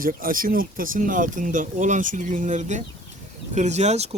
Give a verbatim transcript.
Aşı noktasının altında olan sürgünleri de kıracağız.